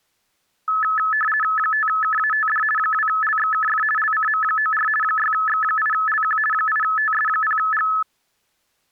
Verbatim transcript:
(no speech)